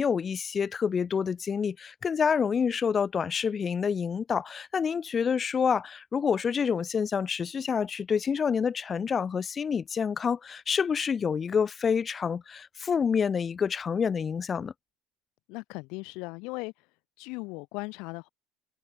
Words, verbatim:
有一些特别多的精力，更加容易受到短视频的引导。那您觉得说啊，如果说这种现象持续下去，对青少年的成长和心理健康，是不是有一个非常负面的一个长远的影响呢？那肯定是啊，因为据我观察的